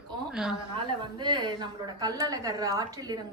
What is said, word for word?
அதனால வந்து நம்மளோட கள்ளழகர் ஆற்றில் இறங்கும்